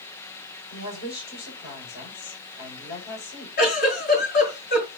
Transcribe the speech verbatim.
He has wished to surprise us, and let us see.